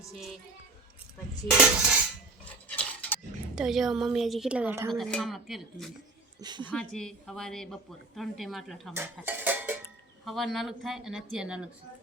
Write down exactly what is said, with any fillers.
છે પછી તો જો મમ્મી હજી કેટલા બધા ઠામડા ઠામડા ફેર તું હાજે સવારે બપોરે ત્રણ ટાઈમ આટલા ઠામડા થાય સવારના અલગ થાય અને અત્યારના અલગ છે